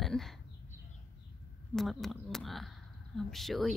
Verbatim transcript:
I'm sure you